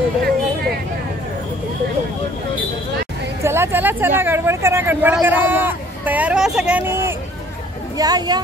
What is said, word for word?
चला चला चला, गडबड करा गडबड करा, तयार व्हा सगळ्यांनी, या या.